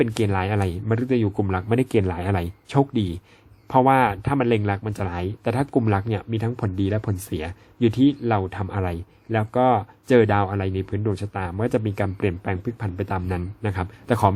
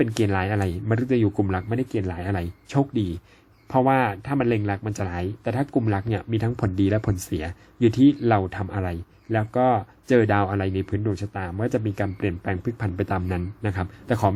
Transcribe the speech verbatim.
เป็นเกณฑ์ร้ายอะไรมฤตยูกลุ่มรักไม่ได้เกณฑ์ร้ายอะไรโชคดีเพราะว่าถ้ามันเล็งรักมันจะร้ายแต่ถ้ากลุ่มรักเนี่ยมีทั้งผลดีและผลเสียอยู่ที่เราทำอะไรแล้วก็เจอดาวอะไรในพื้นดวงชะตามันก็จะมีการเปลี่ยนแปลงพลิกผันไปตามนั้นนะครับแต่ขอ